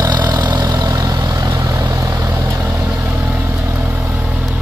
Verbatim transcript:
(no speech)